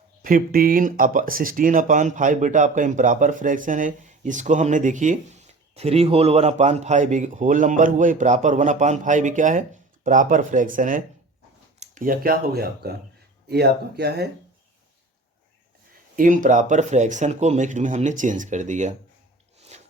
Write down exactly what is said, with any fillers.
Fifteen up sixteen upon five बेटा आपका improper fraction है। इसको हमने देखिए three whole one upon five whole number हुआ, प्रॉपर वन अपान फाइव क्या है, प्रॉपर फ्रैक्शन है। यह क्या हो गया आपका, ये आपका क्या है, इम्प्रॉपर फ्रैक्शन को मिक्स्ड में हमने चेंज कर दिया।